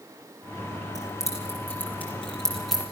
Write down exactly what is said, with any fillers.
(no speech)